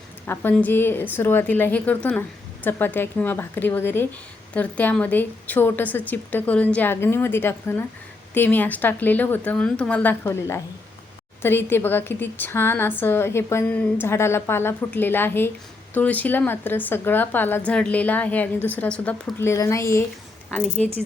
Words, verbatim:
आपण जे सुरुवातीला हे करतो ना चपात्या किंवा भाकरी वगैरे, तर त्यामध्ये छोटंसं चिपटं करून जे अग्नीमध्ये टाकतो ना ते मी आज टाकलेलं होतं म्हणून तुम्हाला दाखवलेलं आहे. तर इथे बघा किती छान असं हे पण झाडाला पाला फुटलेला आहे. तुळशीला मात्र सगळा पाला झडलेला आहे आणि दुसरासुद्धा फुटलेला नाही आहे. आणि हे जी